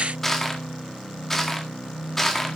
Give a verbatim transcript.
(no speech)